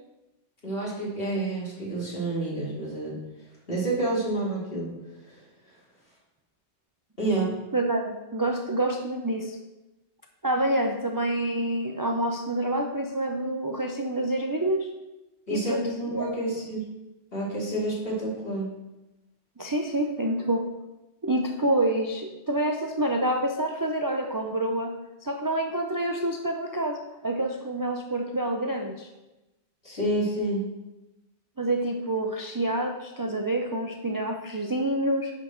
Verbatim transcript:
Eu acho que é, acho que aquilo se chama migas, mas eh, nem sei o que ela chamava aquilo. Yeah. Verdade. Gosto, gosto muito disso. Amanhã também almoço no trabalho, por isso levo o restinho das ervilhas e Isso é muito pronto. bom para aquecer. Para aquecer é espetacular. Sim, sim, é muito bom. E depois, também esta semana estava a pensar fazer, olha, com broa, só que não encontrei-os no supermercado. Aqueles cogumelos Portobello grandes. Sim, sim. Fazer tipo recheados, estás a ver, com os espinafrezinhos.